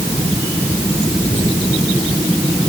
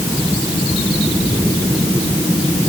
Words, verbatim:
(no speech)